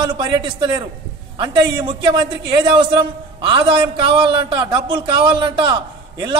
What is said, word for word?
పర్యటిస్తలేరు. అంటే ఈ ముఖ్యమంత్రికి ఏది అవసరం? ఆదాయం కావాలంట, డబ్బులు కావాలంట. ఎలా